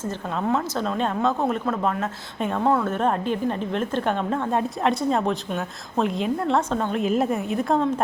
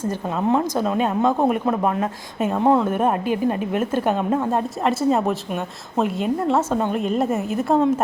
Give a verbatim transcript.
செஞ்சுருக்காங்க. அம்மான்னு சொன்ன உடனே அம்மாவுக்கும் உங்களுக்கும் கூட பாண்டா எங்கள் அம்மா ஒன்று தடவை அடி அடி அடி வெளுத்துருக்காங்க அப்படின்னா அந்த அடிச்சு அடிச்சு ஞாபகம் வச்சுக்கோங்க. உங்களுக்கு என்னென்னலாம் சொன்னாங்களோ எல்லாத்தையும் இதுக்காக